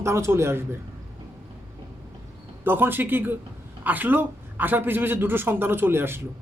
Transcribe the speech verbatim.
সন্তানও চলে আসবে। তখন সে কি আসলো, আসার পিছু পিছু দুটো সন্তানও চলে আসলো।